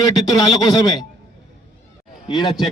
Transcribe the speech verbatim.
రాళ్ళ కోసమే ఈడ